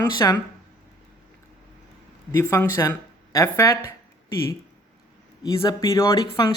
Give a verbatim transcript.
function the function f at t is a periodic function